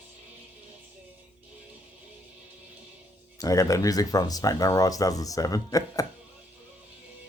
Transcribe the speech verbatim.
I got that music from SmackDown Raw two thousand seven.